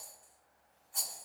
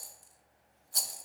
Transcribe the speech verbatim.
(no speech)